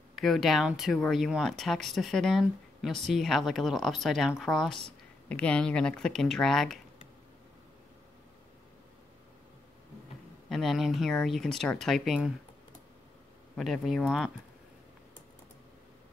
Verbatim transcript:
go down to where you want text to fit in. You'll see you have like a little upside down cross. Again, you're going to click and drag. And then in here you can start typing whatever you want.